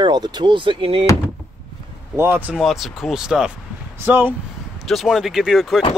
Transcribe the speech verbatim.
all the tools that you need. Lots and lots of cool stuff. So, just wanted to give you a quick